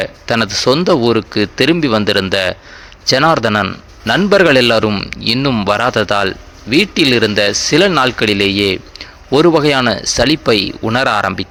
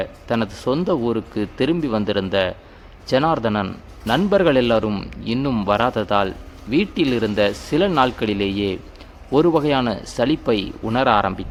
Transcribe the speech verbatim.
தனது சொந்த ஊருக்கு திரும்பி வந்திருந்த ஜனார்தனன் நண்பர்கள் எல்லாரும் இன்னும் வராததால் வீட்டில் இருந்த சில நாட்களிலேயே ஒரு வகையான சலிப்பை உணர ஆரம்பித்தார்.